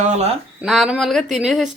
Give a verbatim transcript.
నార్మల్గా తినేసి